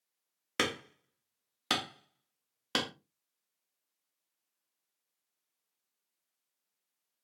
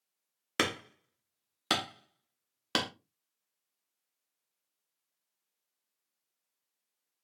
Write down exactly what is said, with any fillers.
(no speech)